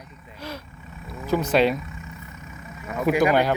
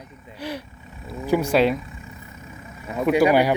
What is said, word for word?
ชุมแสงคุณตรงไหนครับ